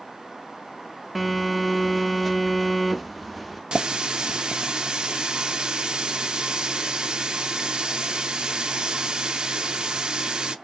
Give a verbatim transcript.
(no speech)